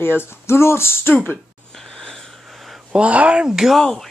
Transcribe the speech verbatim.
is, they're not stupid. Well, I'm going.